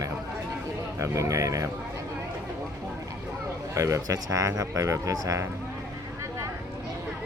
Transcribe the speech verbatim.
นะครับทำยังไงนะครับไปแบบช้าๆครับไปแบบช้าๆ